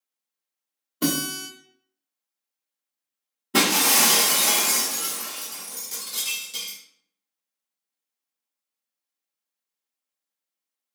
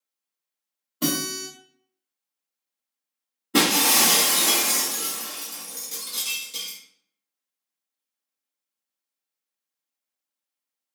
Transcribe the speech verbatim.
(no speech)